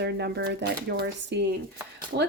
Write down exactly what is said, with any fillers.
number that you're seeing. Let's